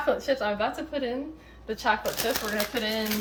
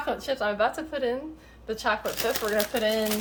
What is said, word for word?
chocolate chips. I'm about to put in the chocolate chips. We're gonna put in